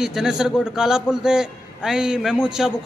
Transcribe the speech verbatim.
Chanesar coat काला पुल ते महमूद शाह